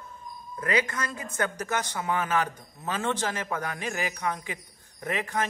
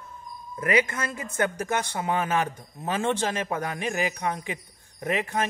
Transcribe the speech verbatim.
రేఖాంకిత్ శబ్द का समानार्थ मनोज అనే పదాన్ని రేఖాంకిత్ రేఖాంకిత్